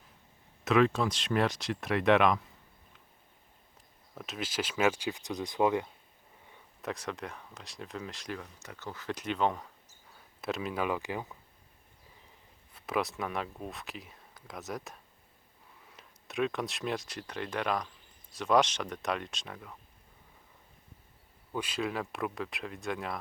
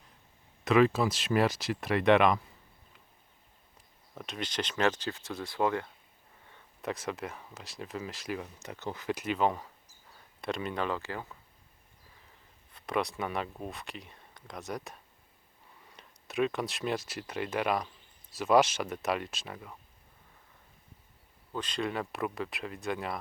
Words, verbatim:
Trójkąt śmierci tradera. Oczywiście śmierci w cudzysłowie. Tak sobie właśnie wymyśliłem taką chwytliwą terminologię. Wprost na nagłówki gazet. Trójkąt śmierci tradera, zwłaszcza detalicznego. Usilne próby przewidzenia